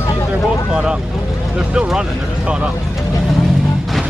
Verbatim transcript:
They're both caught up. They're still running, they're just caught up.